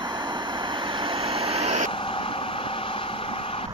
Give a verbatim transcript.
(no speech)